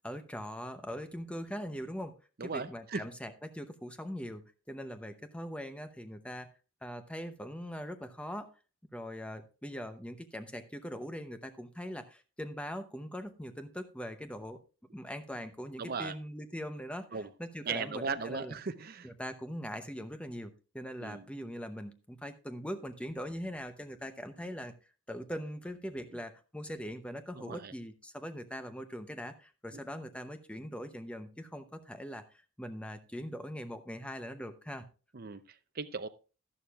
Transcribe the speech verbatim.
Ở trọ, ở chung cư khá là nhiều, đúng hông? Cái Đúng việc rồi. mà chạm sạc nó chưa có phủ sóng nhiều, cho nên là về cái thói quen á thì người ta, à, thấy vẫn, a, rất là khó. Rồi, à, bây giờ những cái chạm sạc chưa có đủ đi, người ta cũng thấy là trên báo cũng có rất nhiều tin tức về cái độ, ừm, an toàn của những Đúng cái rồi. pin lithium này đó, Đúng, nó chưa có nghe đảm đúng á, bảo, cho đúng á. nên là người ta cũng ngại sử dụng rất là nhiều. Cho nên là Ừm. ví dụ như là mình cũng phải từng bước mình chuyển đổi như thế nào cho người ta cảm thấy là tự tin với cái việc là mua xe điện và nó có Đúng hữu ích rồi. gì so với người ta và môi trường cái đã, rồi sau Ừm. đó người ta mới chuyển đổi dần dần, chứ không có thể là mình, à, chuyển đổi ngày một, ngày hai là nó được ha. Ừm, cái chỗ